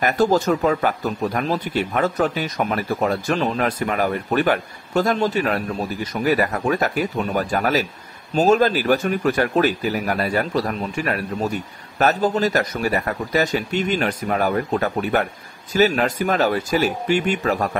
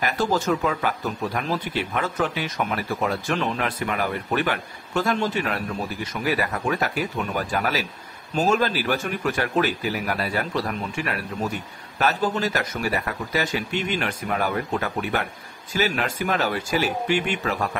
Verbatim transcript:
এত বছর পর প্রাক্তন প্রধানমন্ত্রীকে ভারত রত্নে সম্মানিত করার জন্য নরসিমহা রাওয়ের পরিবার প্রধানমন্ত্রী নরেন্দ্র মোদীর সঙ্গে দেখা করে তাকে ধন্যবাদ জানালেন। মঙ্গলবার নির্বাচনী প্রচার করে তেলেঙ্গানায় যান প্রধানমন্ত্রী নরেন্দ্র মোদী। রাজভবনে তার সঙ্গে দেখা করতে আসেন পি ভি নরসিমহা রাওয়ের গোটা পরিবার। ছিলেন নরসিমহা রাওয়ের ছেলে পি ভি প্রভাকর।